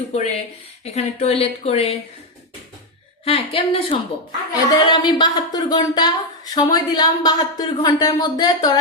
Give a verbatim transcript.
করে এখানে টয়লেট করে, হ্যাঁ কেমনে সম্ভব? এদের আমি বাহাত্তর ঘন্টা সময় দিলাম, বাহাত্তর ঘন্টার মধ্যে তোরা